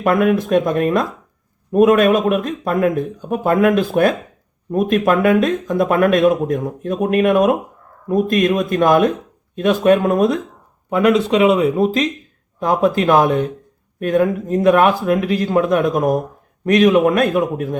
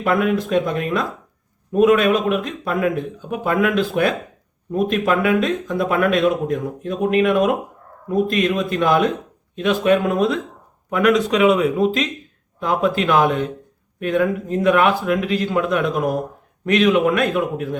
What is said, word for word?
பன்னெண்டு ஸ்கொயர் பார்க்குறீங்கன்னா நூறோட எவ்வளோ கூட இருக்குது பன்னெண்டு. அப்போ பன்னெண்டு ஸ்கொயர் நூற்றி பன்னெண்டு, அந்த பன்னெண்டு இதோட கூட்டிடணும். இதை கூட்டிங்கன்னா என்ன வரும் நூற்றி இருபத்தி நாலு. இதை ஸ்கொயர் பண்ணும்போது பன்னெண்டு ஸ்கொயர் எவ்வளவு நூற்றி நாற்பத்தி நாலு. இது ரெண்டு இந்த லாஸ்ட் ரெண்டு டிஜிட் மட்டும் தான் எடுக்கணும். மீதி உள்ள ஒன்றை இதோட கூட்டிடுங்க.